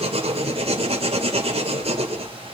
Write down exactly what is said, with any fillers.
(no speech)